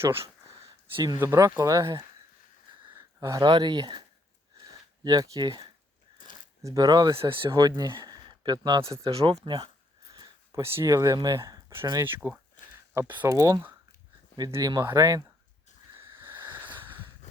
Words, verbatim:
Що ж, всім добра, колеги, аграрії, як і збиралися сьогодні п'ятнадцяте жовтня, посіяли ми пшеничку Апсолон від Ліма Грейн.